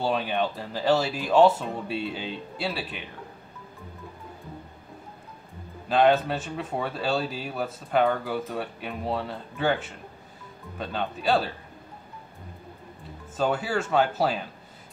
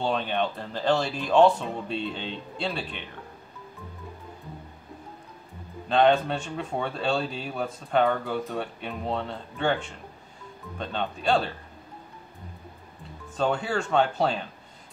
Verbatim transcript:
blowing out, and the L E D also will be a indicator. Now, as mentioned before, the L E D lets the power go through it in one direction, but not the other. So here's my plan.